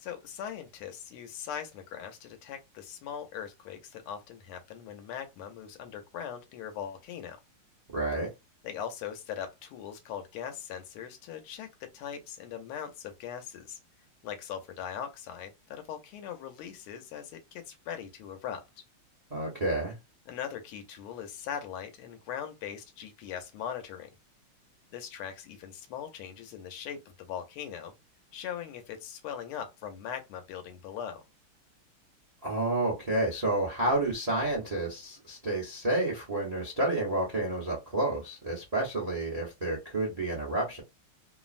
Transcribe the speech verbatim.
So, scientists use seismographs to detect the small earthquakes that often happen when magma moves underground near a volcano. Right. They also set up tools called gas sensors to check the types and amounts of gases, like sulfur dioxide, that a volcano releases as it gets ready to erupt. Okay. Another key tool is satellite and ground-based G P S monitoring. This tracks even small changes in the shape of the volcano, showing if it's swelling up from magma building below. Okay. So, how do scientists stay safe when they're studying volcanoes up close, especially if there could be an eruption?